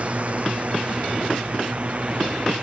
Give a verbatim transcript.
(no speech)